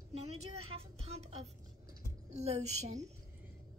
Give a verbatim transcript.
Now I'm going to do a half a pump of lotion.